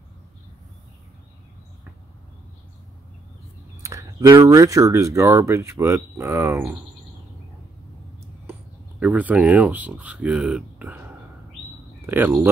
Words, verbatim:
Their Richard is garbage, but um, everything else looks good. They had